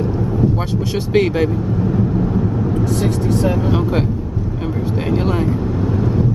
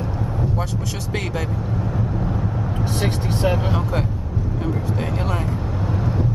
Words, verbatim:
Watch, what's your speed, baby? sixty-seven. Okay. Remember, stay in your lane.